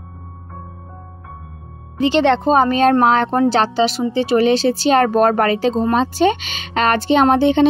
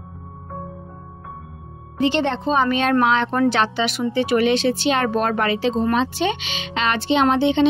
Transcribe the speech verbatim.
এদিকে দেখো আমি আর মা এখন যাত্রা শুনতে চলে এসেছি আর বর বাড়িতে ঘুমাচ্ছে। আজকে আমাদের এখানে